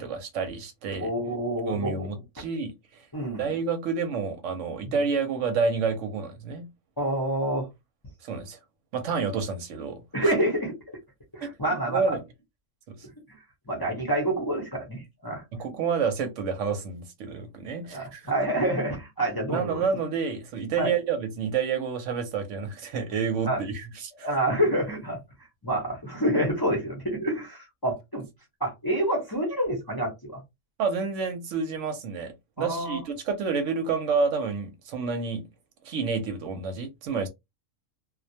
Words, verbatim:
がしたりして興味を持ち、うん、大学でもあのイタリア語が第二外国語なんですね。ああ。そうなんですよ。まあ単位を落としたんですけど。まあまあまあ、まあ。そうです。まあ第二外国語ですからね。あここまではセットで話すんですけど、よくね。あはいはいはい。あ、じゃあどうぞ。なので、そうイタリアでは別にイタリア語を喋ってたわけじゃなくて、英語っていう。ああまあ、そうですよね。あ、でも、あ、英語は通じるんですかね、あっちは。あ、全然通じますね。だし、どっちかっていうとレベル感が多分そんなに非ネイティブと同じ。つまり、